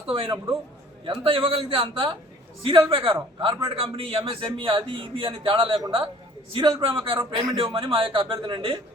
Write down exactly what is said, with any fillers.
వాస్తవమైనప్పుడు ఎంత ఇవ్వగలిగితే అంత సీరియల్ ప్రకారం కార్పొరేట్ కంపెనీ ఎంఎస్ఎంఈ అది ఇది అని తేడా లేకుండా సీరియల్ ప్రకారం పేమెంట్ ఇవ్వమని మా యొక్క అభ్యర్థన అండి.